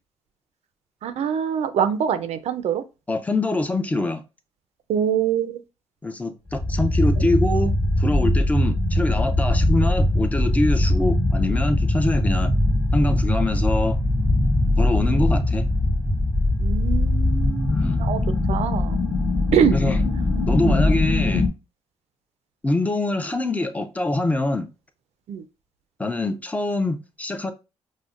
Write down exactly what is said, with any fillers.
아, 왕복 아니면 편도로? 아, 편도로 삼 킬로미터야. 오, 그래서 딱 삼 킬로미터 뛰고 돌아올 때 좀 체력이 남았다 싶으면 올 때도 뛰어주고 아니면 좀 천천히 그냥 한강 구경하면서 걸어오는 것 같아. 음, 음. 어, 좋다. 그래서 너도 만약에 운동을 하는 게 없다고 하면 음. 나는 처음 시작할